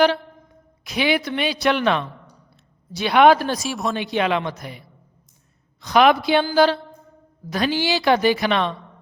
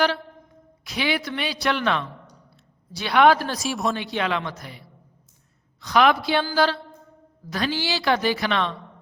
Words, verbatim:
खेत में चलना जिहाद नसीब होने की अलामत है। ख्वाब के अंदर धनिये का देखना